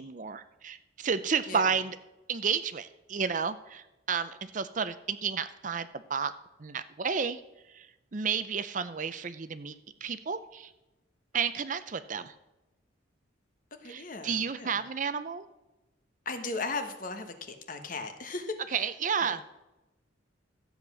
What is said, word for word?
more to to Yeah. find engagement, you know? Um, and so sort of thinking outside the box in that way may be a fun way for you to meet people and connect with them. Okay, Do yeah, you have yeah. an animal? I do. I have well, I have a kit a cat. Okay, yeah. Yeah.